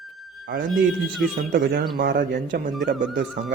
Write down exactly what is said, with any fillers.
आळंदी येथील श्री संत गजानन महाराज यांच्या मंदिराबद्दल सांगा.